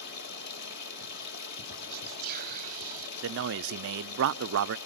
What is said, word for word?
The noise he made brought the robber